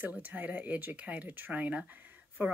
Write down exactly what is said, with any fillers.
facilitator, educator, trainer